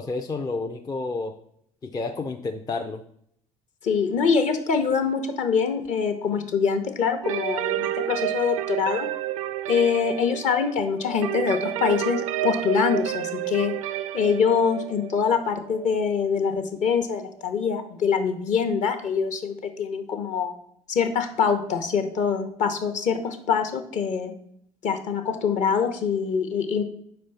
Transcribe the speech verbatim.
Eso lo único y queda como intentarlo. Sí, no, y ellos te ayudan mucho también eh, como estudiante, claro, como en este proceso de doctorado. Eh, ellos saben que hay mucha gente de otros países postulándose, así que ellos en toda la parte de, de la residencia, de la estadía, de la vivienda, ellos siempre tienen como ciertas pautas, ciertos pasos, ciertos pasos que ya están acostumbrados y, y, y